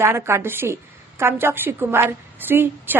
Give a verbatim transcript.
ప్రధాన కార్యదర్శి కంజాక్షి కుమార్, శ్రీ